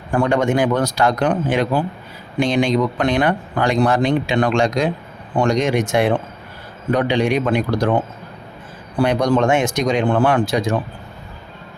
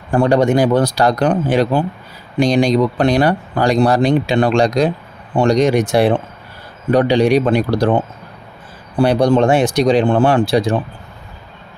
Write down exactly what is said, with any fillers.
நம்மகிட்ட பார்த்திங்கன்னா எப்போதும் ஸ்டாக்கும் இருக்கும். நீங்கள் இன்றைக்கி புக் பண்ணிங்கன்னா நாளைக்கு மார்னிங் டென் ஓ கிளாக்கு உங்களுக்கு ரீச் ஆகிரும். டோர் டெலிவரி பண்ணி கொடுத்துருவோம். நம்ம எப்போதும் போல் தான் எஸ்டி கொரியர் மூலமாக அனுப்பிச்சி வச்சுருவோம்.